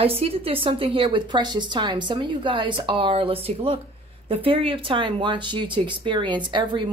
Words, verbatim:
I see that there's something here with precious time. Some of you guys are, let's take a look. The Fairy of Time wants you to experience every